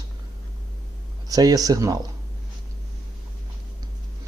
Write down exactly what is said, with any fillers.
Це є сигнал.